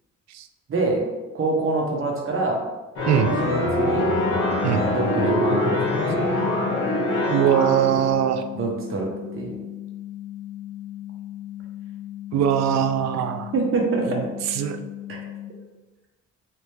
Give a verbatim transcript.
で、高校の友達から、うん。正月に、うん。ドッグレープをもらいました。うわどっち取るっていう。ー、うわー、いつ、